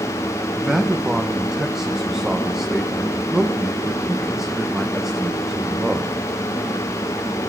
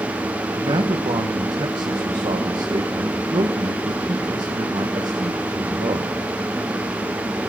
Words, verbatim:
Vanderbraun in Texas who saw my statement wrote me that he considered my estimate too low.